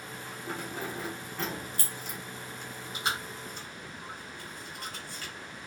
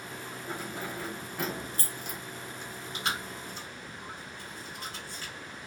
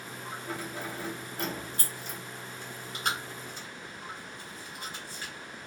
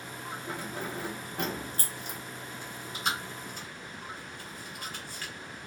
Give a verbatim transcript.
(no speech)